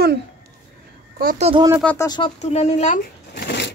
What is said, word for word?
কত ধনেপাতা সব তুলে নিলাম।